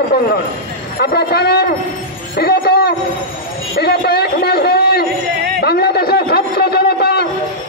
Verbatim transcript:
আপনারা জানেন বিগত বিগত এক মাস ধরে বাংলাদেশের ছাত্র জনতা